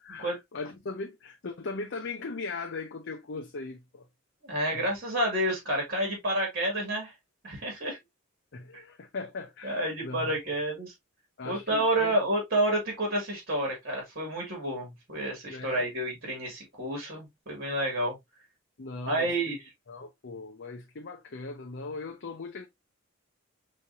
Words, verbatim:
Enquanto- Mas tu também, tu também tá bem encaminhado aí com o teu curso aí, pô. É, graças a Deus, cara. Caí de paraquedas, né? Caí de Não, paraquedas. acho Outra que hora, é, outra hora eu te conto essa história, cara. Foi muito bom. Foi essa história aí né? que eu entrei nesse curso. Foi bem legal. Não, isso Mas, não, pô, mas que bacana. Não, eu tô muito